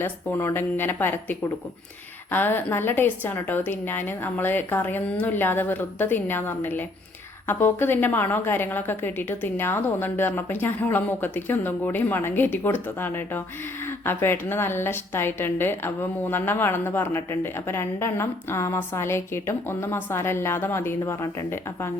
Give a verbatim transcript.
Spoon കൊണ്ട് ഇങ്ങനെ പരത്തി കൊടുക്കും. അത് നല്ല ടേസ്റ്റാണ് കേട്ടോ തിന്നാൻ. നമ്മൾ കറിയൊന്നും ഇല്ലാതെ വെറുതെ തിന്നാന്ന് പറഞ്ഞില്ലേ. അപ്പോൾ ഒക്കെ ഇതിൻ്റെ മണോ കാര്യങ്ങളൊക്കെ കേട്ടിട്ട് തിന്നാൻ തോന്നുന്നുണ്ട് പറഞ്ഞപ്പോൾ ഞാൻ അവളെ മുഖത്തേക്ക് ഒന്നും കൂടി മണം കയറ്റി കൊടുത്തതാണ് കേട്ടോ. അപ്പോൾ ഏട്ടന് നല്ല ഇഷ്ടമായിട്ടുണ്ട്. അപ്പോൾ മൂന്നെണ്ണം വേണമെന്ന് പറഞ്ഞിട്ടുണ്ട്. അപ്പോൾ രണ്ടെണ്ണം മസാല ആക്കിയിട്ടും ഒന്ന് മസാല അല്ലാതെ മതി എന്ന് പറഞ്ഞിട്ടുണ്ട്. അപ്പം